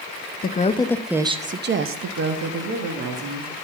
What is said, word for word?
The growth of the fish suggests the growth of the river rising.